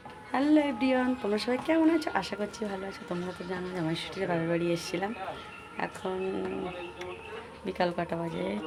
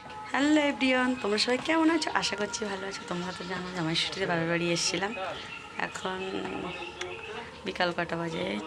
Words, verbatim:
Hello everyone, তোমরা সবাই কেমন আছো? আশা করছি ভালো আছো। তোমরা তো জানো জামাই ষষ্ঠীতে বাবার বাড়ি এসেছিলাম। এখন বিকাল কটা বাজে,